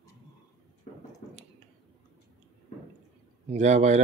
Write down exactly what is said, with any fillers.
যা বাইরে